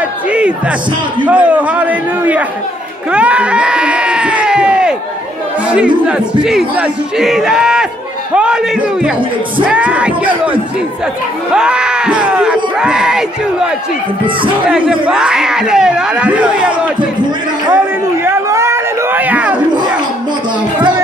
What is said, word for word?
Jesus. Oh, hallelujah. Glory. Jesus, Jesus, Jesus. Hallelujah. Thank you, Lord Jesus. Oh, I praise you, Lord Jesus. Magnify your name. Hallelujah, Lord Jesus. Hallelujah, Lord. Hallelujah. Hallelujah.